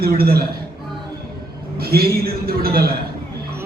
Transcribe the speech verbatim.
விடுதலை, கேயிலிருந்து விடுதலை,